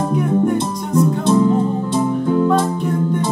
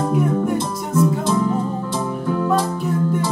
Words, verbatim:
(no speech)